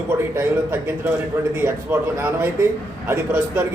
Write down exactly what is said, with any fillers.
కూడా ఈ టైంలో తగ్గించడం అనేటువంటిది ఎక్స్పోర్ట్లకు ఆనమైతే అది ప్రస్తుతానికి